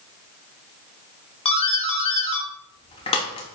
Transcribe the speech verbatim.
(no speech)